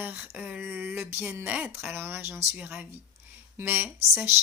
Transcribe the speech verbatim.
euh, le bien-être, alors là j'en suis ravie. Mais sachez